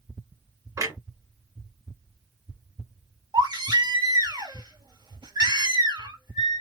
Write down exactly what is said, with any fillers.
(no speech)